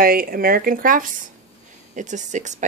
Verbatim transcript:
by American Crafts. It's a six by